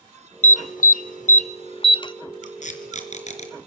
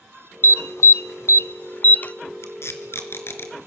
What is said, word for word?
(no speech)